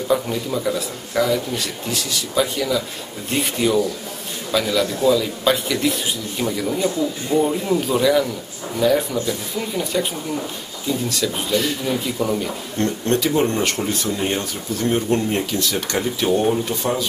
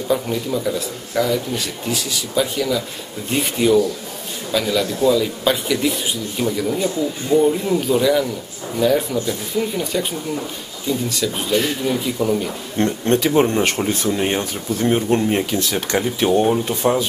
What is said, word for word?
Υπάρχουν έτοιμα καταστατικά, έτοιμες αιτήσεις, υπάρχει ένα δίκτυο πανελλαδικό, αλλά υπάρχει και δίκτυο στη Δυτική Μακεδονία που μπορούν δωρεάν να έρθουν να απευθυνθούν και να φτιάξουν την, την κινσέπ τους, δηλαδή την κοινωνική οικονομία. Με, με τι μπορούν να ασχοληθούν οι άνθρωποι που δημιουργούν μια κινσέπ, καλύπτει όλο το φάσμα?